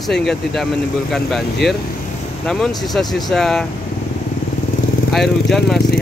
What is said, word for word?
sehingga tidak menimbulkan banjir. Namun sisa-sisa air hujan masih